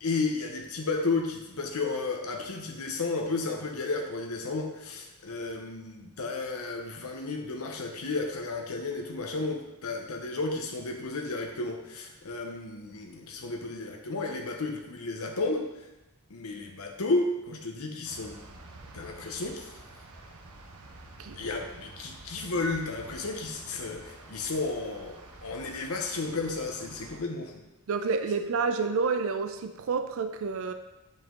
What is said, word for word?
Et il y a des petits bateaux qui. Parce que euh, à pied, tu descends un peu, c'est un peu galère pour y descendre. Euh, t'as vingt minutes de marche à pied à travers un canyon et tout machin, donc t'as, t'as des gens qui se sont déposés directement. Euh, qui se sont déposés directement, et les bateaux, du coup, ils les attendent. Mais les bateaux, quand je te dis qu'ils sont. T'as l'impression qu'ils. Y a, qui, qui volent, t'as l'impression qu'ils ils sont en, en élévation comme ça, c'est, c'est complètement fou. Donc les, les plages, l'eau, elle est aussi propre que.